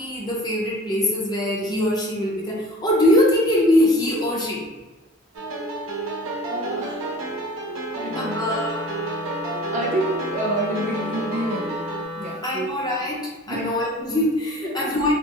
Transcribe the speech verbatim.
be the favorite places where he or she will be there? Or do you think it'll be he or she? Uh, I think I think uh, it'll be it'll be me. Yeah. I know, right? I know. I know.